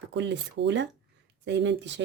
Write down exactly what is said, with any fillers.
بكل سهولة زي ما انت شايفة.